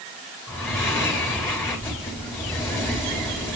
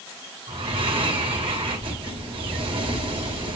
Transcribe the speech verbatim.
(no speech)